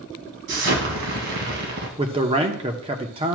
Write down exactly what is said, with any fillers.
With the rank of Capitan